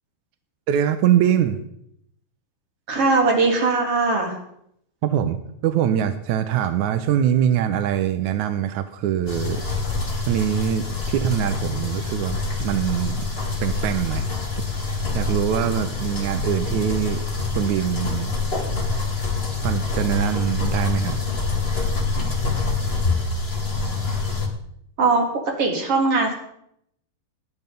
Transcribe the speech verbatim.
สวัสดีครับคุณบีมค่ะสวัสดีค่ะครับผมคือผมอยากจะถามว่าช่วงนี้มีงานอะไรแนะนำไหมครับคือช่วงนี้ที่ทำงานผมรู้สึกว่ามันแป่งๆหน่อยอยากรู้ว่าแบบมีงานอื่นที่คุณบีมมันจะแนะนำได้ไหมครับอ๋อปกติชอบงาน